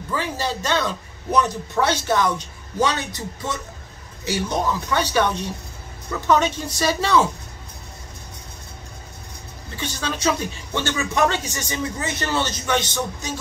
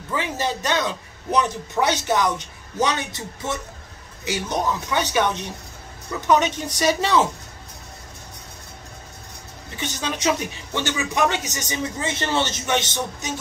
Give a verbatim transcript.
bring that down, wanted to price gouge, wanted to put a law on price gouging, Republicans said no. Because it's not a Trump thing. When the Republicans says immigration law that you guys so think